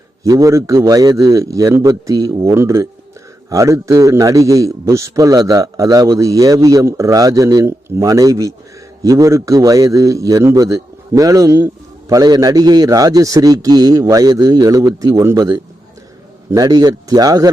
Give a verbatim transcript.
இவருக்கு வயது எண்பத்தி ஒன்று. அடுத்து நடிகை புஷ்பலதா, அதாவது ஏவிஎம் ராஜனின் மனைவி. இவருக்கு வயது எண்பது. மேலும் பழைய நடிகை ராஜஸ்ரீக்கு வயது எழுபத்தி ஒன்பது. நடிகர் தியாக